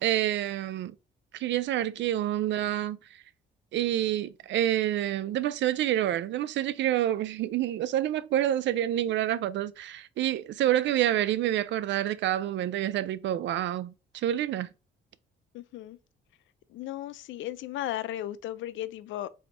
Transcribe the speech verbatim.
Em, Quería saber qué onda. Y eh, demasiado ya quiero ver, demasiado ya quiero. O sea, no me acuerdo en serio ninguna de las fotos. Y seguro que voy a ver y me voy a acordar de cada momento y voy a estar tipo, wow, chulina. Ujú. No, sí, encima da re gusto porque tipo